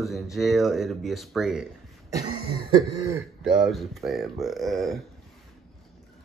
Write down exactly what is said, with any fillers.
in jail, it'll be a spread. Dog, just playing, but uh